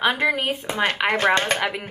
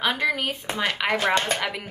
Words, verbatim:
Underneath my eyebrows, I've been